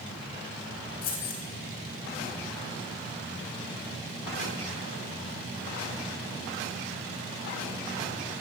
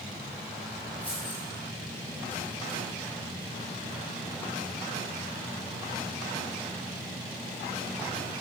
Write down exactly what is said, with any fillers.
(no speech)